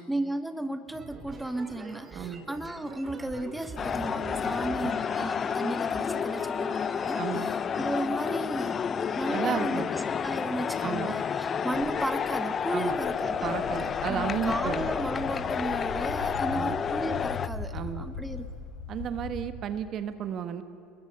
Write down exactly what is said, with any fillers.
நீங்கள் வந்து அந்த முற்றத்தை கூட்டுவாங்கன்னு சொன்னீங்களா? ஆனால் உங்களுக்கு அது வித்தியாசம் தெரியுமா? சாணி தண்ணியில் கரைச்சி தெளிச்சு ஒரு மாதிரி நல்லா வந்து பிசட்டாயிருன்னு வச்சுக்கோங்களேன். மண் பறக்காது, புழுதி பறக்காது. பறக்காது, அது அமைதி காலையில் முளம் போட்டோம்னாலே அந்த மாதிரி புழுதி பறக்காது. ஆமாம், அப்படி இருக்கும். அந்த மாதிரி பண்ணிட்டு என்ன பண்ணுவாங்கன்னா